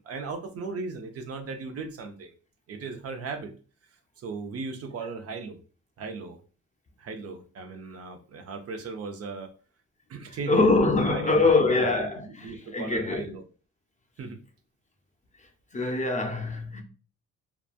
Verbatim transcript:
and out of no reason. It is not that you did something, it is her habit. So we used to call her Hilo. Hilo. Hilo. I mean, uh, her pressure was uh, changing Oh, towards my end. oh Yeah, yeah. we used to I call her get it. Hilo. So yeah.